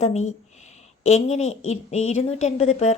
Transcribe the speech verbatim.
നീ എങ്ങനെ ഇരുന്നൂറ്റൻപത് പേർ